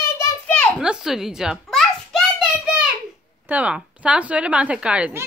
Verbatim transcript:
Nasıl söyleyeceğim? Başka dedim. Tamam. Sen söyle, ben tekrar edeyim.